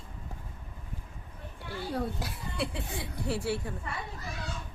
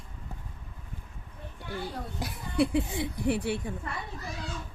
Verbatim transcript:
এই যে এখানে